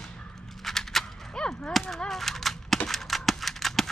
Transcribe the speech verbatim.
Yeah, other than that.